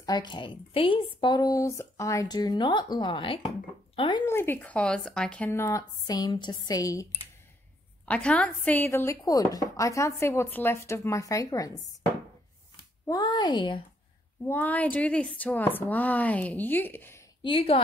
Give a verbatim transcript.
Okay, these bottles I do not like, only because I cannot seem to see, I can't see the liquid. I can't see what's left of my fragrance. Why? Why do this to us? Why? You, you guys.